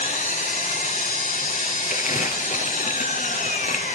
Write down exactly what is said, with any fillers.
(no speech)